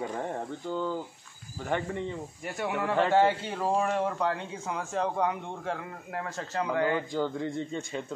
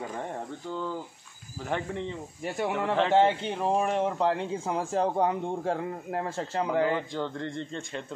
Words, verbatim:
कर रहा है, अभी तो विधायक भी नहीं है वो। जैसे उन्होंने बताया कि रोड और पानी की समस्याओं को हम दूर करने में सक्षम रहे। मनोज चौधरी जी के क्षेत्र